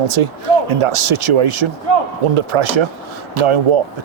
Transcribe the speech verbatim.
In that situation, under pressure, knowing what the